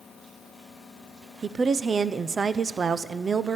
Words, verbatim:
He put his hand inside his blouse, and Milburn